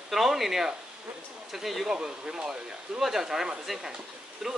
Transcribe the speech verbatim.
ကျွန်တော်အနေနဲ့ချက်ချင်းရွေးကောက်ပွဲကိုဝေးမောက်ရတယ်ဗျာသူတို့ကကြာကြားထဲမှာတစ်စင်းခံတယ်သူတို့